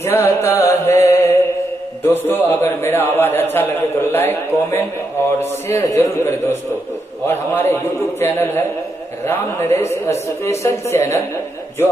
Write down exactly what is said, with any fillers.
जाता है। दोस्तों अगर मेरा आवाज अच्छा लगे तो लाइक, कमेंट और शेयर जरूर करें दोस्तों। और हमारे यूट्यूब चैनल है राम नरेश स्पेशल चैनल, जो